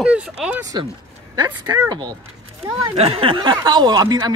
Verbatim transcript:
That is awesome. That's terrible. No, I mean, oh, I mean, I mean.